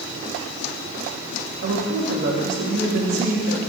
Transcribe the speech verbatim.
Aber warum sogar? Das ist nur Benzin.